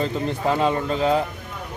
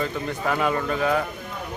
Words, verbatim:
తొమ్మిది స్థానాలు ఉండగా